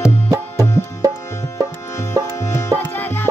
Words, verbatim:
(no speech)